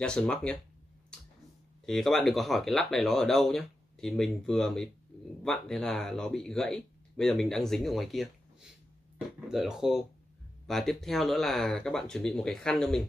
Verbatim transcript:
Jason Mark nhé. Thì các bạn đừng có hỏi cái lắp này nó ở đâu nhé. Thì mình vừa mới vặn thế là nó bị gãy. Bây giờ mình đang dính ở ngoài kia, đợi nó khô. Và tiếp theo nữa là các bạn chuẩn bị một cái khăn cho mình.